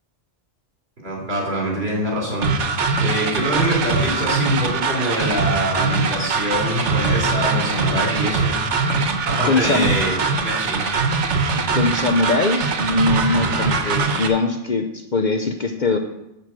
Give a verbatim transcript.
No, claro, realmente tienes la razón. Eh, ¿qué otro anime te has visto así un poco como de la ambientación japonesa, los samuráis y eso? Con, Aparte de sam- Genshin. con samuráis, no, no tanto. Digamos que se podría decir que este.